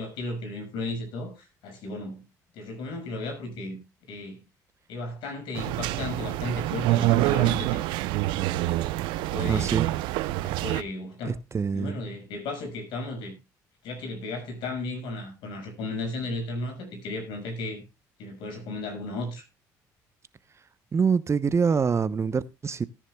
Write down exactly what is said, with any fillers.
no quiero que lo influencie todo, así bueno, te recomiendo que lo veas porque eh, es bastante impactante, bastante fuerte. Este... Y bueno, de, de paso que estamos, de, ya que le pegaste tan bien con la, con la recomendación del Eternauta, te quería preguntar que, si me puedes recomendar alguna otra. No, te quería preguntar si